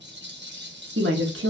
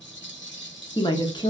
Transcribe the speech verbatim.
He might have killed